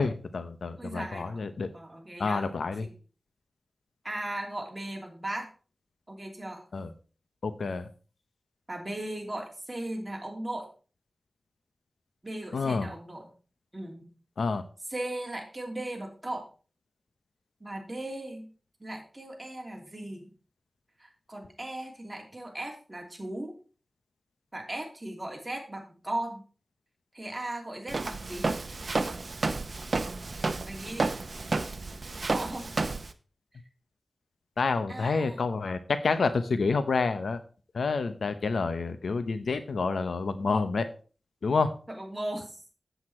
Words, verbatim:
từ từ, từ Hơi đọc lại câu dài hỏi à? đi đ Ờ, ok à, đọc nhá. lại đi. Chị A gọi B bằng bác. Ok chưa? Ừ, ok. Và B gọi C là ông nội. B gọi C là Ờ, ông nội. Ừ. ờ, C lại kêu D bằng cậu. Mà D lại kêu E là gì? Còn E thì lại kêu F là chú. Và F thì gọi Z bằng con. Thế A gọi Z bằng gì? Mày nghĩ đi. Ờ, tao thấy A. câu này chắc chắn là tao suy nghĩ không ra rồi đó. Thế tao trả lời kiểu Gen Z nó gọi là gọi bằng mồm đấy, đúng không? Thật bằng mồm.